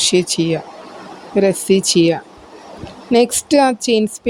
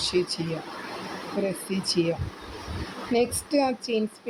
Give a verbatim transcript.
ചെയ്യുക, പ്രസ് ചെയ്യുക. നെക്സ്റ്റ് ആ ചെയിൻ സ്പേസ്